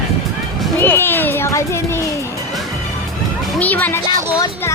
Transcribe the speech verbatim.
นี่เดี๋ยวกันที่นี่มีบานาน่าโบ๊ท